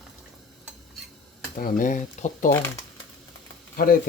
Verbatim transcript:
그 다음에 토똥 팔에